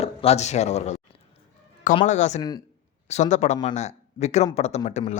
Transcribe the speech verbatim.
ராஜசேகர் அவர்கள். கமலஹாசனின் சொந்த படமான விக்ரம் படத்தை மட்டும் இல்லாமல்